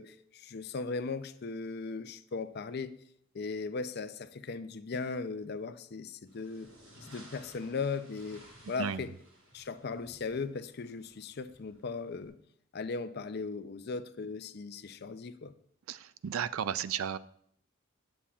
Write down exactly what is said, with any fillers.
Je sens vraiment que je peux je peux en parler et ouais, ça ça fait quand même du bien, heu, d'avoir ces ces deux ces deux personnes-là et voilà, Ouais. après, je leur parle aussi à eux parce que je suis sûr qu'ils vont pas, heu, aller en parler aux aux autres, heu, si si je leur dis, quoi. D'accord, bah, c'est déjà